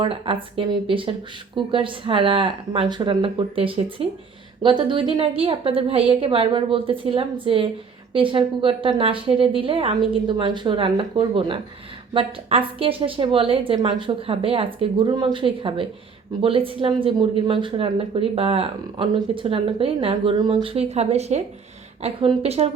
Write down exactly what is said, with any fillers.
আজকে আমি pressure cooker ছাড়া মাংস রান্না করতে এসেছি। গত দুই দিন আগেই আপনাদের ভাইয়াকে বারবার বলতেছিলাম যে প্রেশার কুকারটা না সেরে দিলে আমি কিন্তু মাংস রান্না করব না, বাট আজকে এসে সে বলে যে মাংস খাবে, আজকে গরুর মাংসই খাবে। বলেছিলাম যে মুরগির মাংস রান্না করি বা অন্য কিছু রান্না করি না, গরুর মাংসই খাবে সে। এখন প্রেশার